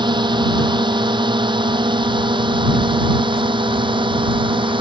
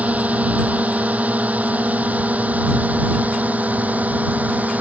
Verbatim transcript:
(no speech)